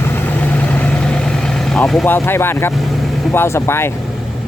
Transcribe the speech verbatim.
เอาผู้เบาไทยบ้านครับผู้เบาสบาย